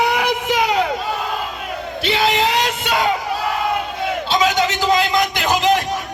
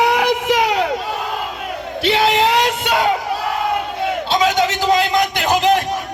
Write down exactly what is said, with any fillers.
আমার দাবি তোমায় মানতে হবে।